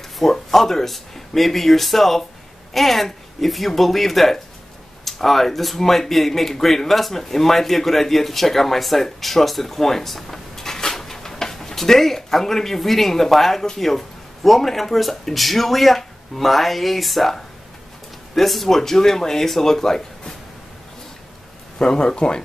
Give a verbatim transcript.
for others, maybe yourself, and if you believe that uh, this might be make a great investment, it might be a good idea to check out my site, Trusted Coins. Today, I'm going to be reading the biography of Roman Empress Julia Maesa. This is what Julia Maesa looked like from her coin.